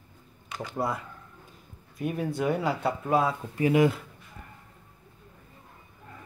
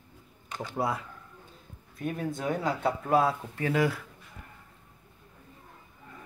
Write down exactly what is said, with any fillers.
cọc loa. Phía bên dưới là cặp loa của Pioneer.